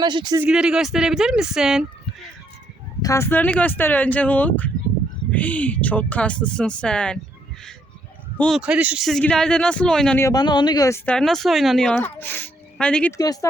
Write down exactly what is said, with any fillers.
Bana şu çizgileri gösterebilir misin? Kaslarını göster önce Hulk. Çok kaslısın sen. Hulk hadi şu çizgilerde nasıl oynanıyor bana onu göster. Nasıl oynanıyor? Hadi git göster.